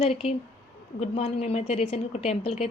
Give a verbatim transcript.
అందరికీ good morning. మేమైతే రీసెంట్గా ఒక టెంపుల్కి అయితే